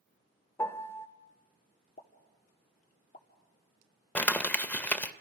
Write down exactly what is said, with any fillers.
(no speech)